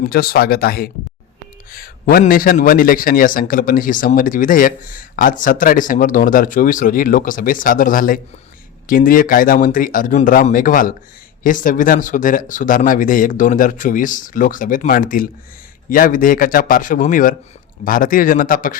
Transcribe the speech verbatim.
तुमचं स्वागत आहे। वन नेशन वन इलेक्शन या संकल्पनेशी संबंधित विधेयक आज सतरा डिसेंबर दोन हजार चोवीस रोजी लोकसभेत सादर झाले। केंद्रीय कायदा मंत्री अर्जुन राम मेघवाल हे संविधान सुधारणा विधेयक दोन हजार चोवीस लोकसभेत मांडतील। या विधेयकाच्या पार्श्वभूमीवर भारतीय जनता पक्ष